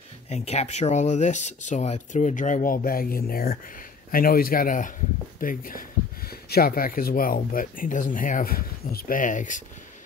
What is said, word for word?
and capture all of this. So I threw a drywall bag in there. I know he's got a big shop vac as well, but he doesn't have those bags.